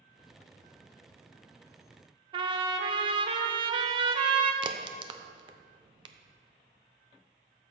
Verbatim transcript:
(no speech)